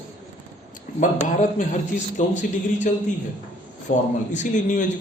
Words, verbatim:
मत भारत में हर चीज़ कौन सी डिग्री चलती है? फॉर्मल, इसीलिए न्यू एजुकेशन